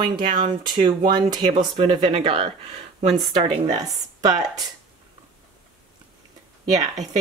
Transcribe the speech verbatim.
going down to one tablespoon of vinegar when starting this, but yeah, I think